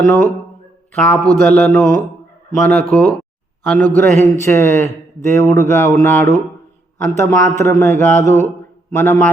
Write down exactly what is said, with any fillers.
కాపుదలను మనకు అనుగ్రహించే దేవుడుగా ఉన్నాడు. అంత మాత్రమే కాదు, మన